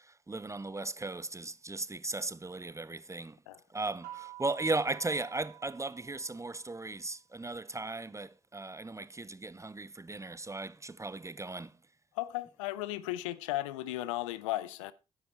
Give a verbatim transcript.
living on the West Coast is just the accessibility of everything. Um, well, you know, I tell you, I'd, I'd love to hear some more stories another time, but uh, I know my kids are getting hungry for dinner, so I should probably get going. Okay, I really appreciate chatting with you and all the advice.